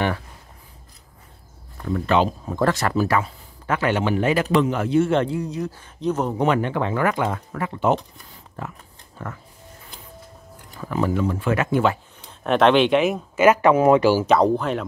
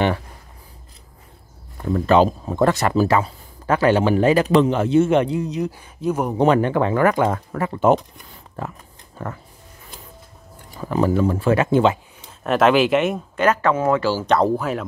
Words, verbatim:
à, mình trộn, mình có đất sạch mình trồng. Đất này là mình lấy đất bưng ở dưới dưới dưới, dưới vườn của mình đó các bạn, nó rất là nó rất là tốt đó, đó. Mình là mình phơi đất như vậy à, tại vì cái cái đất trong môi trường chậu hay là